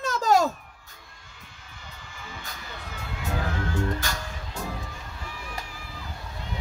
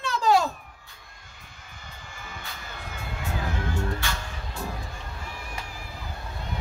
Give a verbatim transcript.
Nabo.